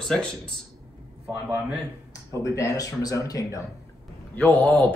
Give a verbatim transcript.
sections. Fine by me. He'll be banished from his own kingdom. You'll all